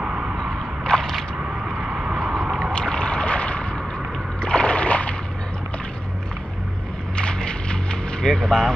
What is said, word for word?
Ghét rồi ba.